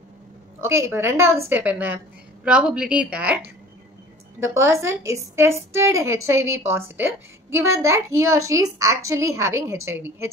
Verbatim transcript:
Okay, இப்போ ரெண்டாவது step என்ன? Probability that the person is tested H I V positive given that he or she is actually having H I V.